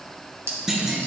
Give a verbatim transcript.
(no speech)